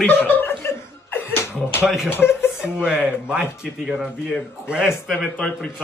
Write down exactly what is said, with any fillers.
Oj, sue, majke ti ga nabijem, queste me toj priča.